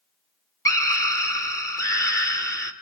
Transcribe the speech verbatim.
(no speech)